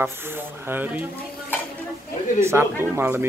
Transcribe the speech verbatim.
hari Sabtu malam